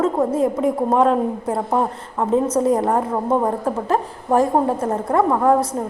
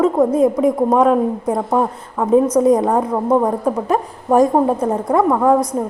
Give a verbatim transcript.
அவருக்கு வந்து எப்படி குமாரன் பிறப்பான் அப்படின்னு சொல்லி எல்லாரும் ரொம்ப வருத்தப்பட்டு வைகுண்டத்தில் இருக்கிற மகாவிஷ்ணு